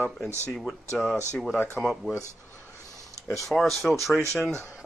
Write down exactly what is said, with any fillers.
up and see what uh, see what I come up with. As far as filtration,